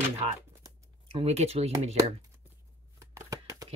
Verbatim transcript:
hot. When it gets really humid here.